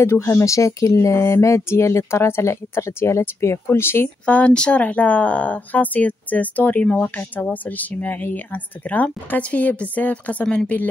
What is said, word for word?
دوها مشاكل مادية اللي اضطرت على إثر ديالها تبيع كل شيء، فنشر على خاصية ستوري مواقع التواصل الاجتماعي انستغرام. بقات فيا بزاف قسما بالله